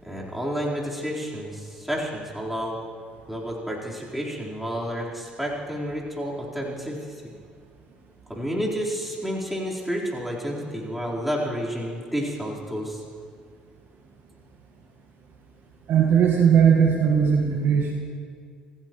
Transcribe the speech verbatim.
And online meditation sessions allow global participation while respecting ritual authenticity. Communities maintain spiritual identity while leveraging digital tools. And tourism benefits from this integration.